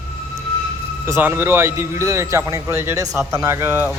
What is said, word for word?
ਕਿਸਾਨ ਵੀਰੋ ਅੱਜ ਦੀ ਵੀਡੀਓ ਦੇ ਵਿੱਚ ਆਪਣੇ ਕੋਲੇ ਜਿਹੜੇ ਸੱਤ ਨਗ